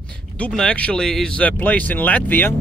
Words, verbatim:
Dubna actually is a place in Latvia.